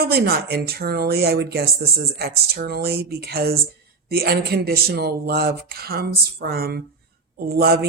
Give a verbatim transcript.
probably not internally. I would guess this is externally, because the unconditional love comes from loving